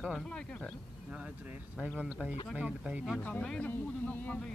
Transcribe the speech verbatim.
Kan. Gelijk hebben ze. Ja, uiteraard. Bij van de baby, bij de baby. Daar kan menig moeder nog van